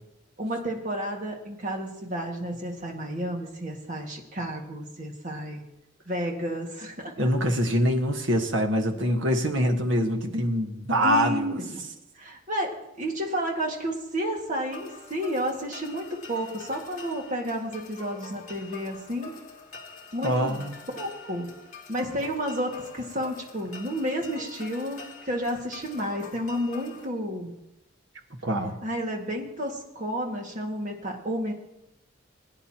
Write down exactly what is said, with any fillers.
Uma temporada em cada cidade, né, C S I Miami, C S I Chicago, C S I Vegas. Eu nunca assisti nenhum C S I, mas eu tenho conhecimento mesmo que tem Sim, menina. vários. Véi, e te falar que eu acho que o C S I em si eu assisti muito pouco, só quando eu pegava os episódios na T V assim, muito Ó, pouco. Mas tem umas outras que são, tipo, no mesmo estilo que eu já assisti mais. Tem uma muito. qual? Ah, ela é bem toscona, chama o, Meta... o